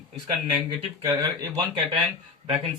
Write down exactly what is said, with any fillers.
इसका negative one cation vacancy